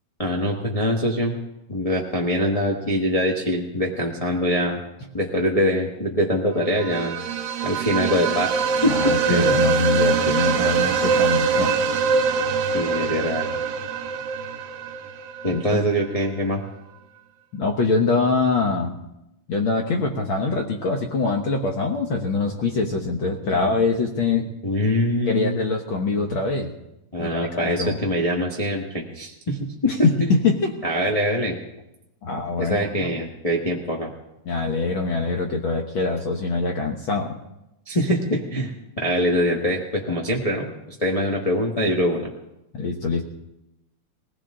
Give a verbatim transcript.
Ah, no, pues nada, socio. Pues también andaba aquí yo ya de chill, descansando ya, después de, de, de tanta tarea, ya al fin algo de paz. Ah, qué bueno, hombre, ya al fin al menos descansó. Sí, de real. Y entonces, socio, ¿qué, qué más? No, pues yo andaba, yo andaba que pues pasando el ratico, así como antes lo pasamos, haciendo unos quizzes, entonces esperaba a ver si usted quería Mm, hacerlos conmigo otra vez. Pero ya me ah, para eso es que cansó. me llama siempre. Hágale, hágale. Ah, Ya sabes bueno, que, que hay tiempo acá. me alegro, me alegro que todavía quiera, socio, y no haya cansado. Hágale, socio. Entonces, pues como siempre, ¿no? Usted me hace una pregunta y yo luego una. Listo, listo.